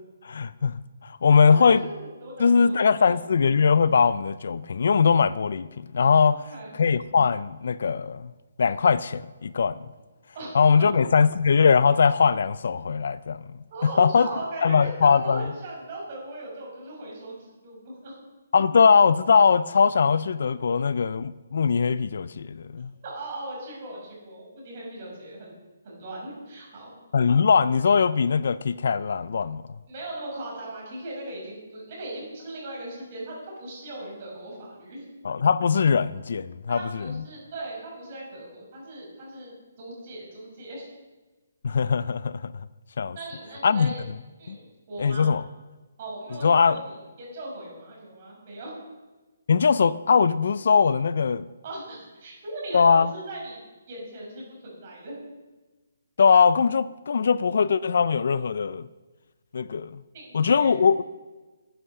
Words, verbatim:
我们会就是大概三四个月会把我们的酒瓶，因为我们都买玻璃瓶，然后可以换那个两块钱一罐，然后我们就每三四个月，然后再换两手回来这样，然后哦，还蛮感觉夸张。好像。你知道德国有这种就是回收制度吗？哦，对啊，我知道，我超想要去德国那个慕尼黑啤酒节的，哦哦，我去过，我去过，慕尼黑啤酒节很很乱。好，很乱。你说有比那个 KitKat 乱乱吗？没有那么夸张啦。K K 那个已经不，那个已经是另外一个世界，它它不适用于德国法律。哦，它不是人间，它它不是人间。不是，对，它不是在德国，它是它是租借租借。笑死那你那你啊！你呢？在嗯我哎，你说什吗？么？哦，我因为我你说啊，想说你研究所有吗？有吗？没有。研究所啊，我就不是说我的那个，哦，就是你的博士对啊，在你眼前是不存在的。对啊，我根本就根本就不会对他们有任何的那个。兴我觉得我趣。我